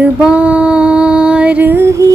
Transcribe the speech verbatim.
बार ही